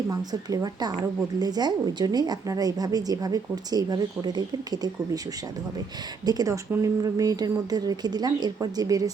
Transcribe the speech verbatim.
মাংসের ফ্লেভারটা আরও বদলে যায়। ওই জন্যেই আপনারা এইভাবে যেভাবে করছি এইভাবে করে দেখবেন, খেতে খুবই সুস্বাদু হবে। ঢেকে দশ পনেরো মিনিটের মধ্যে রেখে দিলাম। এরপর যে বেরেস্তা